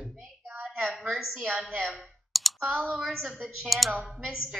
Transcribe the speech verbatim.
May God have mercy on him. Followers of the channel, Mister